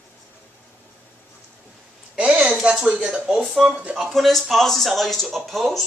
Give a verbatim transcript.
And that's where you get the O form. The opponent's policies allow you to oppose